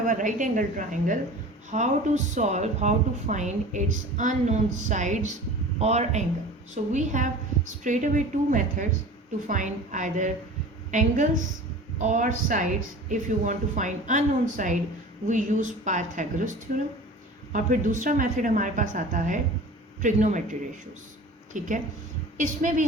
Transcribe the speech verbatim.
a right angle triangle, how to solve, how to find its unknown sides or angle. So we have straight away two methods to find either angles or sides. If you want to find unknown side, we use Pythagoras theorem. और फिर दूसरा method हमारे पास आता है trigonometry ratios. ठीक है, इसमें भी